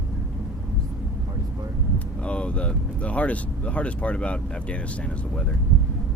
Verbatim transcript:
Hardest part? Oh, the the hardest the hardest part about Afghanistan is the weather.